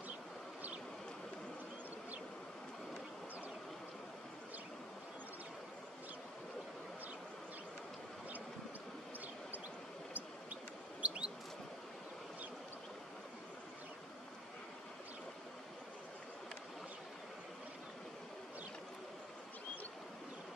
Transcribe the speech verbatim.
(no speech)